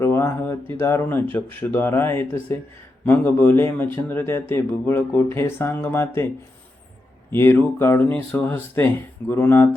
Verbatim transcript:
प्रवाह अति दारुण चक्षुद्वारा येतसे। मग बोले मच्छिंद्र त्याते बुबुळ कोठे सांग माते, येरू काढुनी सोहस्ते गुरुनाथ